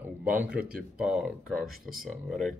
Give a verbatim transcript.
U bankrot je pao, kao što sam rekao.